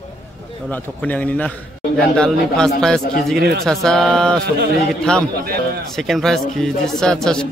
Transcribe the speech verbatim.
Nak tokun yang ini nah. Yang dalam ni first prize kiji ni caca sopri hitam, second prize kiji caca